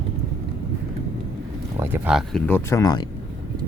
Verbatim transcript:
ว่าจะพาขึ้นรถสักหน่อย